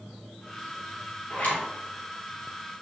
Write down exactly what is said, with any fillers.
(no speech)